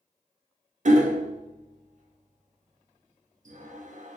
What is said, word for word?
(no speech)